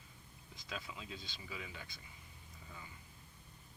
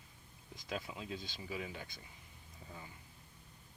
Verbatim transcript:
this definitely gives you some good indexing. Um,